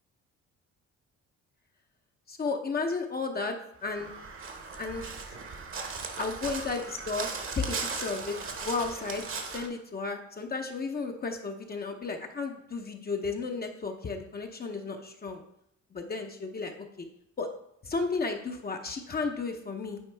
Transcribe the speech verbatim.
So imagine all that, and and I'll go inside the store, take a picture of it, go outside, send it to her. Sometimes she'll even request for video, and I'll be like, I can't do video. There's no network here. The connection is not strong. But then she'll be like, okay. But something I do for her, she can't do it for me.